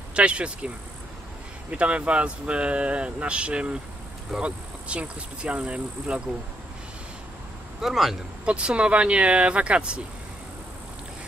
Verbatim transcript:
Cześć wszystkim! Witamy Was w naszym vlogu. odcinku specjalnym vlogu. Normalnym. Podsumowanie wakacji.